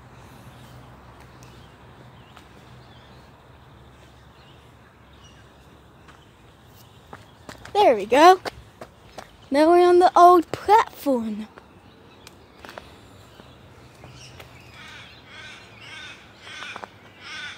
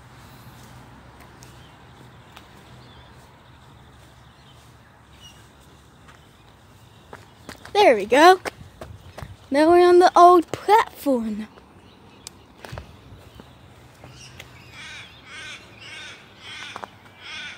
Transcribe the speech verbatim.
There we go. Now we're on the old platform.